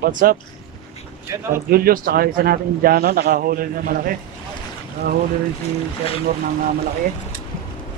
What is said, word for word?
What's up? Sir Julius, tsaka isa natin Indiano, nakahuli rin na malaki. Nakahuli rin si Sir Imor ng uh, malaki.